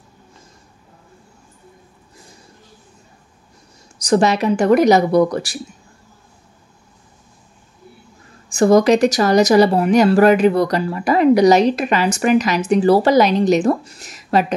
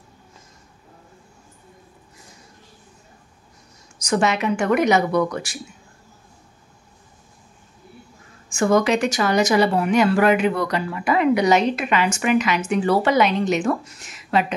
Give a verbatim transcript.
So back అంతా కూడా ఇలాగ వర్క్ వచ్చింది. సో వర్క్ అయితే చాలా చాలా బాగుంది, ఎంబ్రాయిడరీ వర్క్ అనమాట. అండ్ లైట్ ట్రాన్స్పరెంట్ హ్యాండ్స్, దీని లోపల లైనింగ్ లేదు బట్